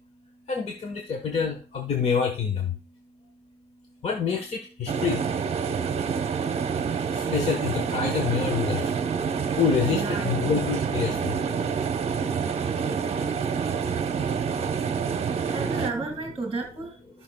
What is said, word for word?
and became the capital of the Mewar kingdom. What makes it history special is the pride of Mewar rulers who resisted Mughal fiercely. Have you ever been to Udaipur?